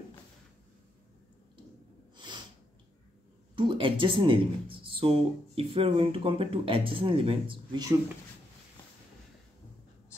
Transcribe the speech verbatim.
two adjacent elements. So if we are going to compare two adjacent elements, we should